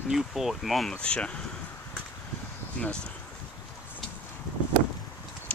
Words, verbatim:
Ньюпорт, Монмouthshire. Нестор.